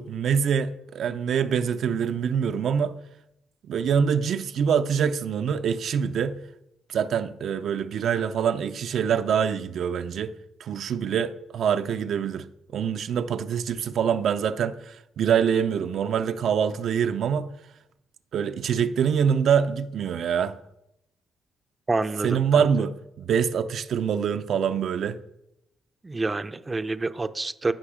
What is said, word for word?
Meze, yani neye benzetebilirim bilmiyorum ama böyle yanında cips gibi atacaksın onu. Ekşi bir de. Zaten e, böyle birayla falan ekşi şeyler daha iyi gidiyor bence. Turşu bile harika gidebilir. Onun dışında patates cipsi falan ben zaten birayla yemiyorum. Normalde kahvaltıda yerim ama böyle içeceklerin yanında gitmiyor ya. Anladım. Senin var mı best atıştırmalığın falan böyle? Yani öyle bir atıştır